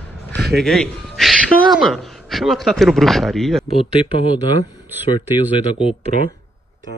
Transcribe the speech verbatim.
Cheguei. Chama! Chama que tá tendo bruxaria. Botei pra rodar. Sorteios aí da GoPro.